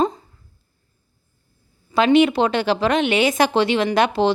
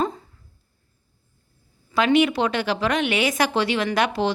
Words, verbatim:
பன்னீர் போட்டதுக்கப்புறம் லேசாக கொதி வந்தால் போதும்.